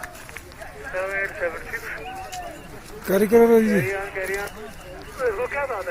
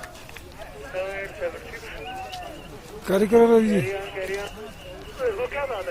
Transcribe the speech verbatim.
Carry करो जी।